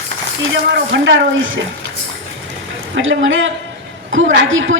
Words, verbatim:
એ જ અમારો ભંડારો હોય છે. એટલે મને ખૂબ રાજીપો